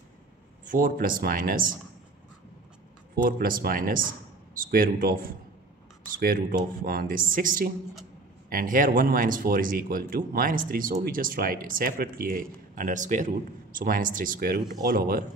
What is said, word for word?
four plus minus four plus minus square root of square root of uh, this sixteen, and here one minus four is equal to minus three, so we just write it separately under square root, so minus three square root all over